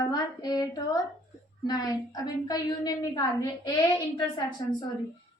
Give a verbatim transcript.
Seven eight और nine. अब इनका यूनियन निकालिए, ए इंटरसेक्शन सॉरी